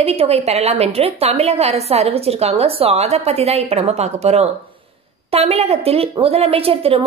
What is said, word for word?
உதவித்தொகை பெறலாம் என்று தமிழக அரசு அறிவிச்சிருக்காங்க. சோ அத பத்தி தான் இப்ப நம்ம பார்க்க போறோம். தமிழகத்தில் முதலமைச்சர் திரு